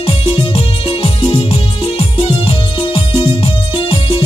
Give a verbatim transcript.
(no speech)